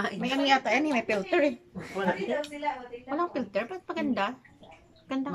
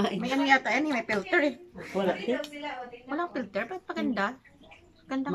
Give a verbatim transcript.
May ano yata yan, may filter eh. Walang filter, pero maganda. Ganda.